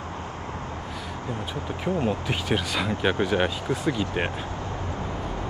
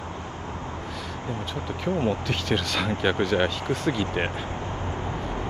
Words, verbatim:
でもちょっと今日持ってきてる三脚じゃ低すぎて